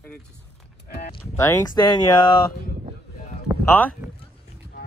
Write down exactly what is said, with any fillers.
Thanks, Danielle. Huh?